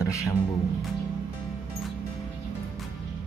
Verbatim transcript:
tersambung.